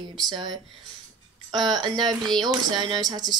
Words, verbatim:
So, uh, and nobody also knows how to